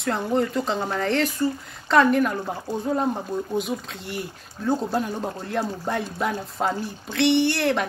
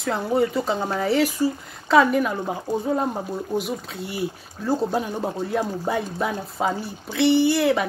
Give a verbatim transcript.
yango to kangama na Yesu kande na loba ozolamba boy ozo prier biloko bana loba kolia mobali bana famille prier bana